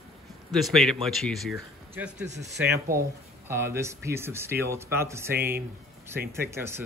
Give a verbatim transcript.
this made it much easier. Just as a sample, uh, this piece of steel, it's about the same, same thickness as